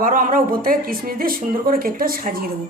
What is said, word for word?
আবারও আমরা উপর থেকে কিশমিশ দিয়ে সুন্দর করে কেকটা সাজিয়ে দেবো।